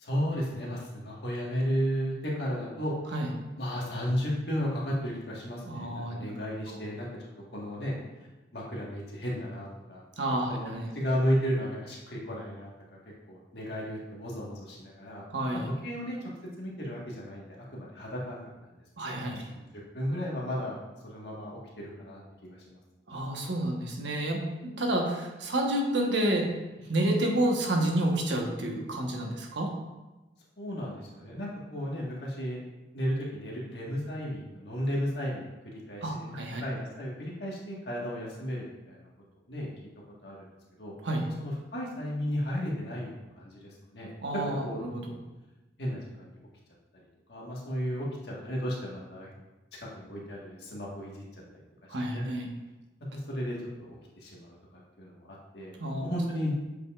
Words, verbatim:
そうですね、ま、スマホやめるてからだと、はい。まあ、さんじゅっぷんはかかってる気がしますね。なんああ、か寝なるほど。返りして、なんかちょっとこのね、枕の位置変だなとか、ああ、はいこはい。っち側向いてるのはなんかしっくりこないなとか、結構寝返り打ってもぞもぞしながら、ま、時はい。計をね、直接見てるわけじゃないんで、あくまで肌感覚なんですけど、ま、はいはい。さんじゅっぷんぐらいはまだそのまま起きてるかなって気がします。ああ、そうなんですね。やただ、さんじゅっぷんで寝れてもさんじに起きちゃうっていう感じなんですか？そうなんですよね。なんかこうね、昔寝る時寝るレム催眠とノンレム催眠の繰り返あ、しで、はいはい。深い浅いを繰り返して体を休めるみたいなことをね、聞いたことあるんですけど、はい。その深い催眠に入れてないような感じですかね。なんかああ、こう、なるほど。変な時間に起きちゃったりとか、ま、そういう起きちゃうとね、どうしてもまた近くに置いてあるスマホをいじっちゃったりとかして、はいはい。またそれでちょっと起きてしまうとかっていうのもあって、もうほんああ。とに